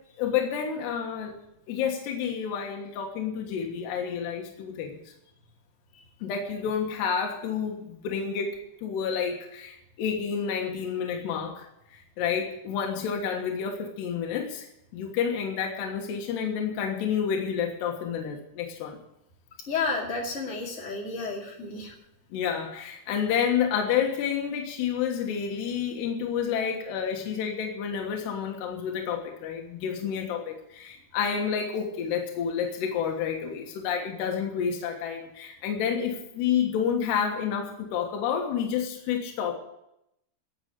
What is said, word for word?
Uh, But then uh, yesterday, while talking to J B, I realized two things: that you don't have to bring it to a like eighteen, nineteen minute mark, right? Once you're done with your fifteen minutes, you can end that conversation and then continue where you left off in the ne- next one. Yeah, that's a nice idea, I feel. Yeah, and then the other thing that she was really into was like uh, she said that whenever someone comes with a topic, right, gives me a topic, I am like, okay, let's go, let's record right away, so that it doesn't waste our time. And then if we don't have enough to talk about, we just switch topics